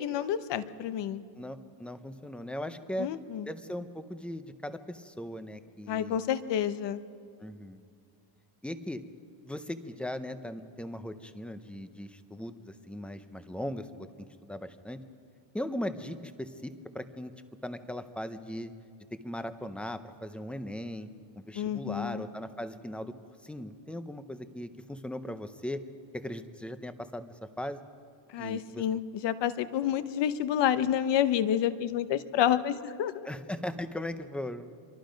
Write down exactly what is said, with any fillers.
E não deu certo pra mim. Não não funcionou, né. Eu acho que é Mm-mm. deve ser um pouco de de cada pessoa, né, Ai, com que certeza. Uhum. E aqui, você que já, né, tá tem uma rotina de de estudos, assim, mais mais longa, você falou que tem que estudar bastante. Tem alguma dica específica pra quem, tipo, tá naquela fase de de ter que maratonar pra fazer um Enem, um vestibular ou Uhum. tá na fase final do cursinho? Tem alguma coisa que que funcionou pra você, que acredito que você já tenha passado dessa fase Ai, e que você sim. Já passei por muitos vestibulares na minha vida, já fiz muitas provas. E como é que foram?